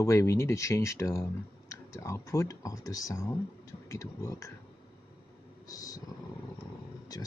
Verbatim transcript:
way, we need to change the, the output of the sound to make it work. So just